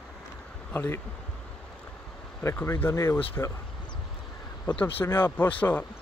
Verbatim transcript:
ali rekao bih da nije uspeo. Potom sam ja poslao